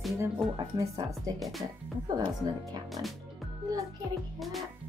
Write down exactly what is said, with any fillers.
See them? Oh, I've missed that stick, isn't it? I thought that was another cat one. Look at a cat.